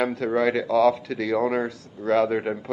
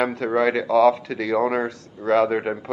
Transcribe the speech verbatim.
them to write it off to the owners rather than put